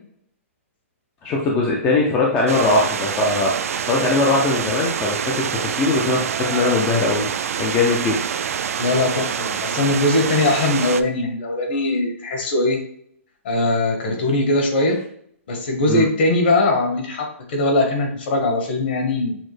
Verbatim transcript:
شفت الجزء التاني، اتفرجت عليه مره واحده اتفرجت عليه مره واحده من زمان فمش فاكر تفاصيله، بس انا فاكر ان انا منبهر قوي، كان جامد جدا. لا لا تحفة، أصلا الجزء التاني أحلى من الأولاني. يعني الأولاني تحسه إيه، آه كرتوني كده شوية، بس الجزء امم التاني بقى عاملين حبة كده ولا كأنك بتتفرج على فيلم يعني